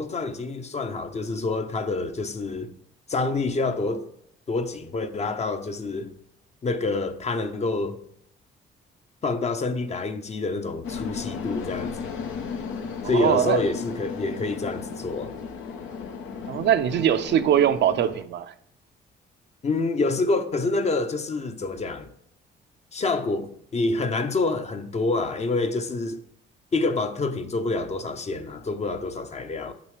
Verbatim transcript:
上已经算好，就是说它的就是张力需要多多紧，会拉到就是那个它能够放到 三 D 打印机的那种粗细度这样子，所以有的时候也是可以也可以这样子做。哦，那你自己有试过用保特瓶吗？嗯，有试过，可是那个就是怎么讲，效果你很难做很多啊，因为就是一个保特瓶做不了多少线啊，做不了多少材料。